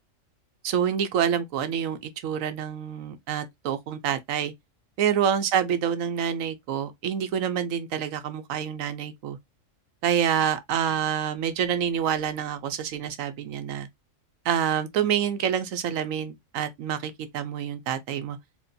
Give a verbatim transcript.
So, hindi ko alam kung ano yung itsura ng, ah, totoo kong tatay. Pero ang sabi daw ng nanay ko, eh, hindi ko naman din talaga kamukha yung nanay ko. Kaya, ah, medyo naniniwala na ako sa sinasabi niya na, ah, tumingin ka lang sa salamin at makikita mo yung tatay mo.